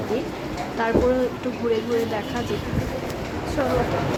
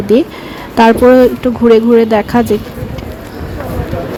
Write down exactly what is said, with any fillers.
দিয়ে তারপরে একটু ঘুরে ঘুরে দেখা যে